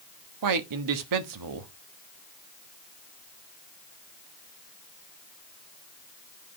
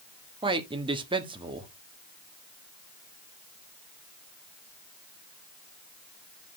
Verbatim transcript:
Quite indispensable.